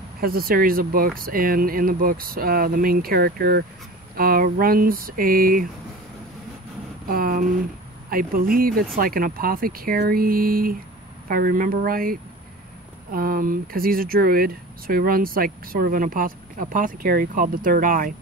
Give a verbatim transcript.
has a series of books, and in the books, uh, the main character uh, runs a, um, I believe it's like an apothecary, if I remember right, because um, he's a druid, so he runs like sort of an apothe- apothecary called the Third Eye.